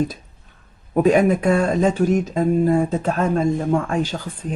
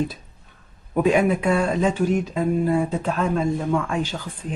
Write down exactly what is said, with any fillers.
وبأنك لا تريد أن تتعامل مع أي شخص في